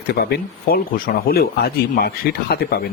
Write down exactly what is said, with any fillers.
দেখতে পাবেন। ফল ঘোষণা হলেও আজই মার্কশিট হাতে পাবেন।